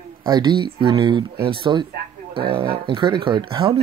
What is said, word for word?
I D renewed and so uh, and credit card. How do